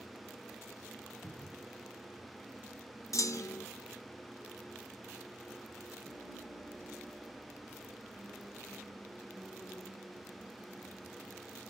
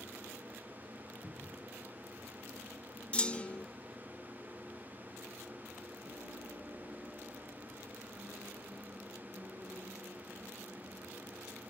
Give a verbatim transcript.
(no speech)